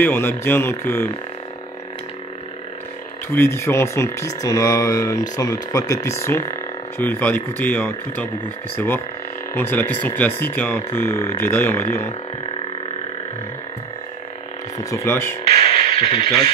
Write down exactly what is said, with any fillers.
On a bien donc euh, tous les différents sons de piste. On a, euh, il me semble, trois quatre pistes sons. Je vais le faire écouter hein, tout hein, pour que vous puissiez voir. Bon, c'est la piston classique, hein, un peu euh, Jedi, on va dire. Hein. Fonction flash, fonction flash.